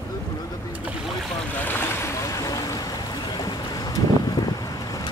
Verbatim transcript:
geluk dat hij met de hooibaan bij